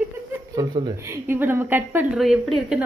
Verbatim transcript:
சொல்லு சொல்லு. இப்போ நம்ம கட் பண்றோம். எப்படி இருக்கு?